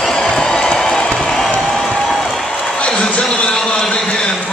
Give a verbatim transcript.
Ladies and gentlemen,